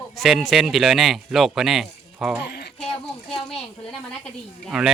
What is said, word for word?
เส้นเส้นพี่เลยแน่โลกเพิ่นแน่พอแควมงแควแม่งเพิ่นเลยนะมันน่ากระดี